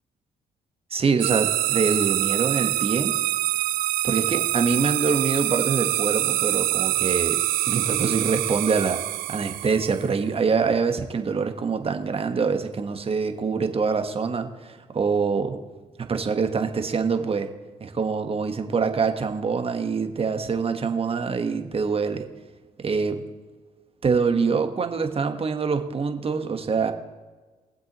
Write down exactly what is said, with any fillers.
Sí, o sea, le durmieron el pie. Porque es que a mí me han dormido partes del cuerpo, pero como que mi cuerpo sí responde a la anestesia, pero hay, hay, hay a veces que el dolor es como tan grande, o a veces que no se cubre toda la zona, o las personas que te están anestesiando, pues es como, como dicen por acá, chambona, y te hace una chambonada y te duele. Eh, ¿te dolió cuando te estaban poniendo los puntos? O sea,